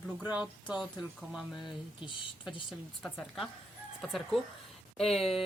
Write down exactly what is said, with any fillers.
Blue Grotto, tylko mamy jakieś dwadzieścia minut spacerka, spacerku.